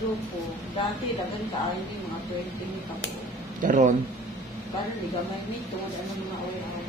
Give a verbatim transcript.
Grupo, dati dagan kaayo yung mga twenty ni kapo. Karon? Karon, ligamay nito, ano mga oil